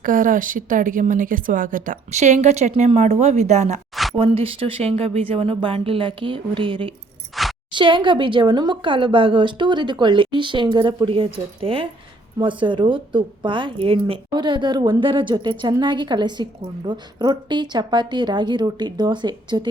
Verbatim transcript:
ನಮಸ್ಕಾರ, ಅರ್ಷಿತಾ ಅಡುಗೆ ಮನೆಗೆ ಸ್ವಾಗತ. ಶೇಂಗಾ ಚಟ್ನಿ ಮಾಡುವ ವಿಧಾನ. ಒಂದಿಷ್ಟು ಶೇಂಗಾ ಬೀಜವನ್ನು ಬಾಣಲಿಯಲ್ಲಿ ಹಾಕಿ ಹುರಿಯಿರಿ. ಶೇಂಗಾ ಬೀಜವನ್ನು ಮುಕ್ಕಾಲು ಭಾಗವಷ್ಟು ಹುರಿದುಕೊಳ್ಳಿ. ಈ ಶೇಂಗಾದ ಪುಡಿಯ ಜೊತೆ ಮೊಸರು, ತುಪ್ಪ, ಎಣ್ಣೆ ಯಾವುದಾದರೂ ಒಂದರ ಜೊತೆ ಚೆನ್ನಾಗಿ ಕಲಸಿಕೊಂಡು ರೊಟ್ಟಿ, ಚಪಾತಿ, ರಾಗಿ ರೊಟ್ಟಿ, ದೋಸೆ ಜೊತೆ